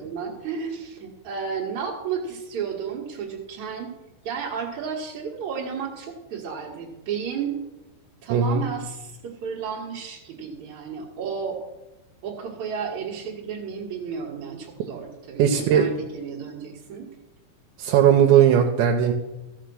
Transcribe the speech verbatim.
Ben. Ee, ne yapmak istiyordum çocukken? Yani arkadaşlarımla oynamak çok güzeldi. Beyin Hı hı. tamamen sıfırlanmış gibiydi yani. O o kafaya erişebilir miyim bilmiyorum yani çok zordu tabii ki. Hiçbir Nerede geriye döneceksin? sorumluluğun yok, derdin